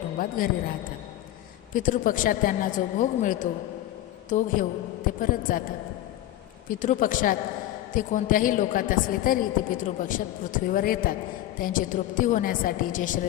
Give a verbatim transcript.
कुटुंबात घरी राहतात. पितृपक्षात त्यांना जो भोग मिळतो तो घेऊन ते परत जातात. पितृपक्षात ते कोणत्याही लोकात असले तरी ते पितृपक्षात पृथ्वीवर येतात. त्यांची तृप्ती होण्यासाठी जे श्रे